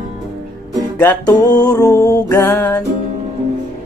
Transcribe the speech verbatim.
gaturugan.